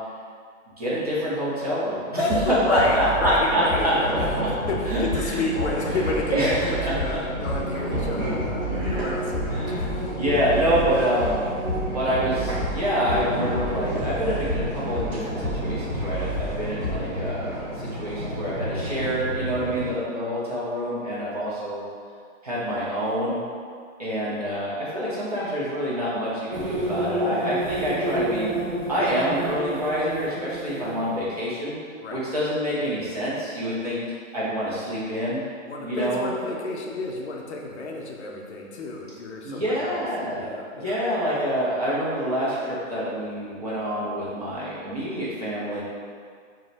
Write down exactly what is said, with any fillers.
get a different hotel room. Right, right, right. Get the suite where it's people again. Yeah, no, but um, but I was, yeah, I remember like I've been in a couple of different situations, right? I've been in like uh, situations where I've had to share, you know what I mean, the, the hotel room, and I've also had my own. And uh, I feel like sometimes there's really not much you can do about it. I, I think I try to be, I am an early riser, especially if I'm on vacation, right. Which doesn't make any sense. You would think I'd want to sleep in. Well, it depends what the vacation is. You want to take advantage of everything too. If you're yeah, else. yeah. Like uh, I remember the last trip that we went on with my immediate family.